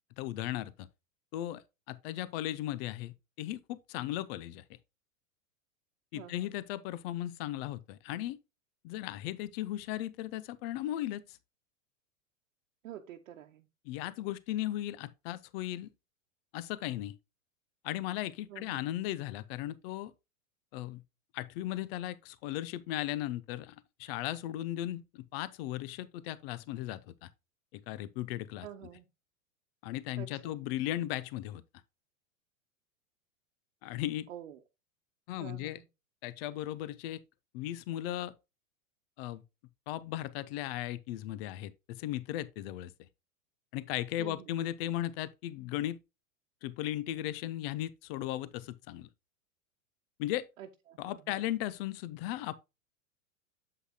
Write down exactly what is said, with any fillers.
आता उदाहरणार्थ तो आत्ता ज्या कॉलेजमध्ये आहे, तेही खूप चांगलं कॉलेज आहे. हं, तिथेही हं. त्याचा परफॉर्मन्स चांगला होतोय आणि जर आहे त्याची हुशारी, तर त्याचा परिणाम होईलच. हो, ते तर आहे. याच गोष्टीने होईल, आत्ताच होईल, असं काही नाही. आणि मला एकीकडे हं, हं. आनंदही झाला कारण तो अ, आठवी मध्ये त्याला एक स्कॉलरशिप मिळाल्यानंतर शाळा सोडून देऊन पाच वर्ष तो त्या क्लासमध्ये जात होता. एका रेप्युटेड हं, क्लासमध्ये हं. आणि त्यांच्या तो अच्छा. ब्रिलियंट बॅचमध्ये होता. आणि ओह! हां, हं, म्हणजे हं. त्याच्याबरोबरचे एक वीस मुलं अ, टॉप भारतातल्या आय-आय-टीजमध्ये आहेत. त्याचे मित्र आहेत ते जवळचे. आणि काही-काही हं, हं. बाबतीमध्ये ते म्हणतात, की गणित ट्रिपल इंटिग्रेशन ह्यांनीच सोडवावं तसंच चांगलं. म्हणजे अच्छा. टॉप हां, हां. टॅलेंट असून सुद्धा आप